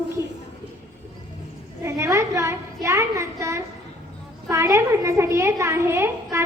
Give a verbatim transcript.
धन्यवाद रॉय. यानंतर पाढे म्हणण्यासाठी येत आहे